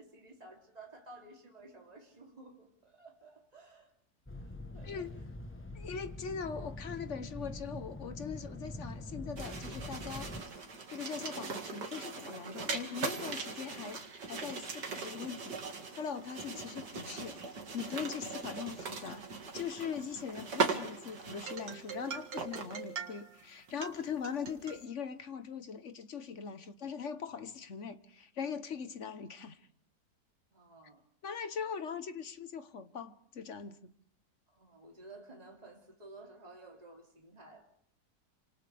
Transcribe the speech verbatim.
心里想知道它到底是本什么书。嗯，因为真的，我我看了那本书过之后，我我真的是我在想，现在的就是大家这个热搜榜的评分是怎么来的？我我那段时间还还在思考这个问题，后来我发现其实不是，你不用去思考那么复杂，就是机器人看到一些不是烂书，然后它不停的往里推，然后不停往外推推，一个人看过之后觉得，哎，这就是一个烂书，但是他又不好意思承认，然后又推给其他人看，哦完了之后，然后这个书就火爆，就这样子。哦，我觉得可能粉丝多多少少也有这种心态。